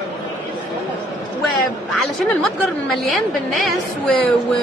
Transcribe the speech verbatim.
وعلشان المتجر مليان بالناس و... و...